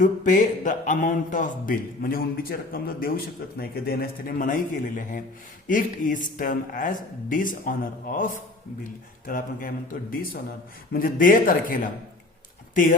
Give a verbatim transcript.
To pay the amount of bill, म्हणजे हुंडीची रक्कम तो देऊ शकत नाही किंवा देण्यास त्याने मनाई केलेली आहे. It is term as dishonour of bill, त्याला आपण काय म्हणतो डिसऑनर. म्हणजे देय तारखेला